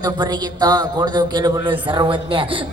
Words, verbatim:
ಪರಿಗಿತ್ತ ಕೊಡದು ಕೆಲವು ಸರ್ವಜ್ಞ